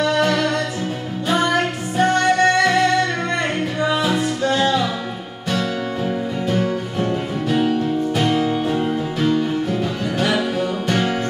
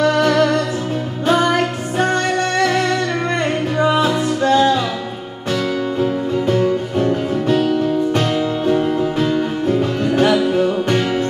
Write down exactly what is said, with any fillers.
Like silent raindrops fell.